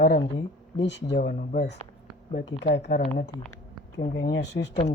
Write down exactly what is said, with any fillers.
આરામથી બેસી જવાનું બસ, બાકી કાંઈ કારણ નથી. કેમ કે અહીંયા સિસ્ટમ